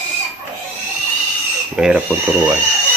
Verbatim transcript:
Mahirap pong turuan.